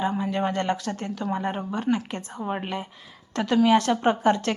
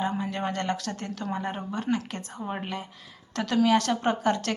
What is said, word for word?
म्हणजे माझ्या लक्षात येईल तुम्हाला रबर नक्कीच आवडलं आहे. तर तुम्ही अशा प्रकारचे